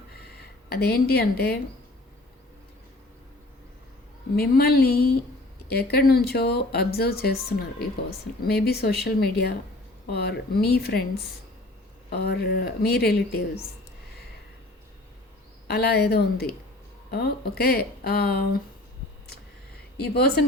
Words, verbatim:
అదేంటి అంటే, మిమ్మల్ని ఎక్కడి నుంచో అబ్జర్వ్ చేస్తున్నారు ఈ person. Maybe social media are me friends are me relatives, అలా ఏదో ఉంది. ఓకే, ఈ పర్సన్